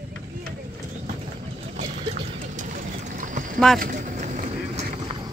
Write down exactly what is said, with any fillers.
मार